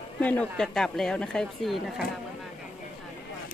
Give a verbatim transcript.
แม่นกจะกลับแล้วนะคะ เอฟ ซี นะคะ